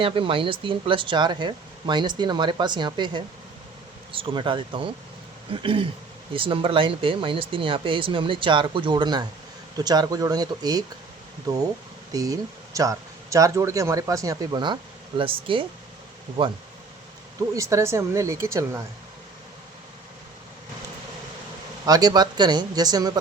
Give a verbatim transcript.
यहाँ पे माइनस तीन प्लस चार है, माइनस तीन हमारे पास यहाँ पे है, इसको मिटा देता हूँ। इस नंबर लाइन पे माइनस तीन यहाँ पे है, इसमें हमने चार को जोड़ना है, तो चार को जोड़ेंगे तो एक दो तीन चार, चार जोड़ के हमारे पास यहाँ पे बना प्लस के वन। तो इस तरह से हमने लेके चलना है। आगे बात करें, जैसे हमें